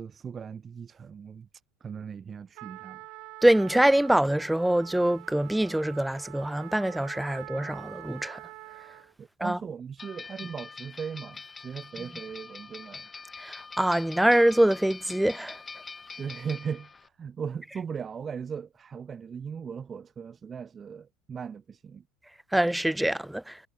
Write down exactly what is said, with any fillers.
苏格兰第一城，我可能哪天要去一下。对，你去爱丁堡的时候，就隔壁就是格拉斯哥，好像半个小时还是多少的路程。当时我们是爱丁堡直飞嘛，直接飞回伦敦来。啊，你当时是坐的飞机？对，我坐不了，我感觉这，我感觉这英国的火车实在是慢的不行。嗯，是这样的。